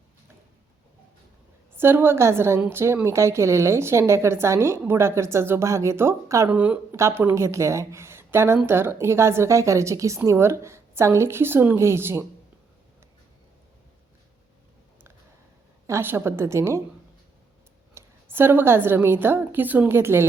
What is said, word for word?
सर्व गाजरांचे मी काय केलेलं आहे, शेंड्याकडचा आणि बुडाकडचा जो भाग आहे तो काढून कापून घेतलेला आहे. त्यानंतर हे गाजर काय करायचे, खिसणीवर चांगली खिसून घ्यायची. अशा पद्धतीने सर्व गाजरं मी इथं किसून घेतलेले